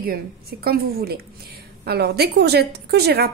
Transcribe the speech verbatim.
légumes, c'est comme vous voulez. Alors des courgettes que j'ai râpées.